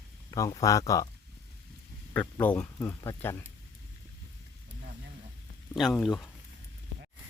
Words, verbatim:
ท้องฟ้าก็เปลี่ยนโปร่งพระจันทร์ยังอยู่